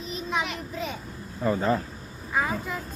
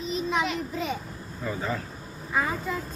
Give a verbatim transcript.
ಹೌದಾ?